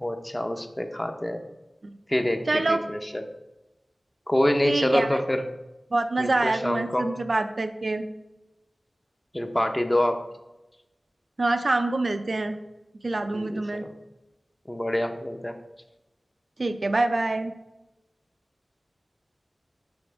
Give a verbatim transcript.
वो अच्छा उस पे खाते हैं। फिर एक की चलो प्रिपरेशन। कोई नहीं, ठीक चलो है। तो फिर बहुत मजा मिलते हैं आया शाम तुम्हारे को। तुमसे बात करके। फिर पार्टी दो आप। हाँ, शाम को मिलते हैं, खिला दूंगी हम्म, तुम्हें। चलो बढ़िया, मिलते हैं। ठीक है, बाय बाय।